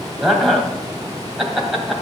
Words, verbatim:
Nggak ada.